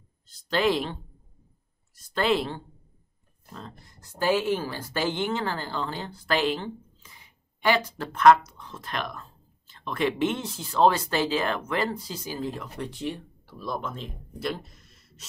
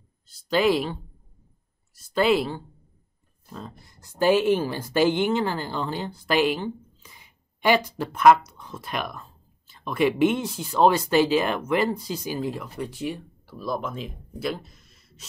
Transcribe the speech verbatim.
staying staying staying staying ណាអ្នកនរគ្នា staying at the Park Hotel okay B she's always stay there when she's in New York វាជាទម្លាប់របស់នេះអញ្ចឹង